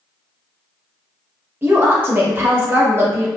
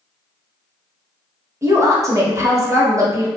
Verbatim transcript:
You ought to make the palace garden look beautiful.